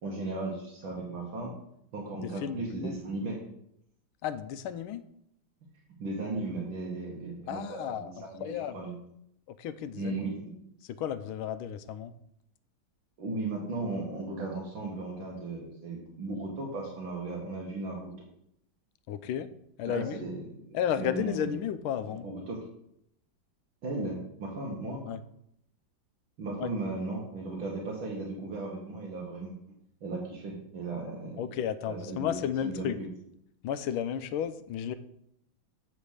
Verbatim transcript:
En général, je suis ça avec ma femme. Donc, on Des regarde films, plus du les coup? dessins animés. Ah, des dessins animés? Des animes, des, des, des- l'adaptation des Ah, dessins animés incroyable. japonais. Ok, ok, des Hmm, animés. oui. C'est quoi là que vous avez regardé récemment? Oui, maintenant, on, on regarde ensemble, on regarde euh, c'est Boruto parce qu'on a, regard- on a vu Naruto. Ok. Elle a Là, aimé? c'est Elle a c'est regardé les animés ou pas avant? Boruto qui... Elle, ma femme, moi, Ouais. ma Ouais. femme, euh, non, elle regardait pas ça, il a découvert avec moi, elle a vraiment, elle a kiffé. Elle a, Ok, attends, elle- parce que moi c'est c'est le même c'est une truc. addict. Moi c'est la même chose, mais je l'ai